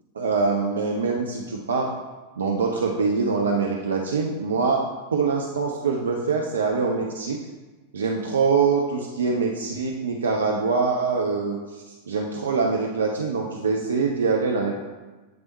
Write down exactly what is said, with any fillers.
Euh, mais même si tu pars dans d'autres pays, dans l'Amérique latine, moi, pour l'instant, ce que je veux faire, c'est aller au Mexique. J'aime trop tout ce qui est Mexique, Nicaragua. Euh, j'aime trop l'Amérique latine, donc je vais essayer d'y aller l'année